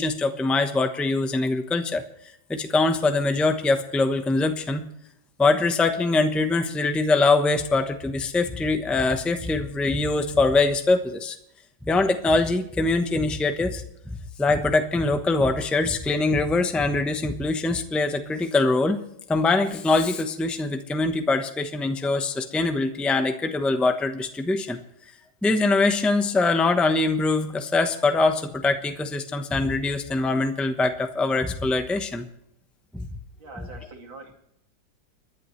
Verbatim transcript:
to optimize water use in agriculture, which accounts for the majority of global consumption. Water recycling and treatment facilities allow wastewater to be safely, uh, safely reused for various purposes. Beyond technology, community initiatives like protecting local watersheds, cleaning rivers, and reducing pollution plays a critical role. Combining technological solutions with community participation ensures sustainability and equitable water distribution. These innovations uh, not only improve access but also protect ecosystems and reduce the environmental impact of our exploitation. Yeah, exactly. You know,